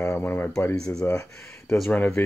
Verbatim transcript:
Uh, one of my buddies is uh, does renovation.